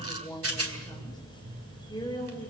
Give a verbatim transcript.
as warm weather comes. Here we only